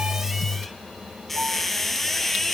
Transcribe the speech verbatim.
(no speech)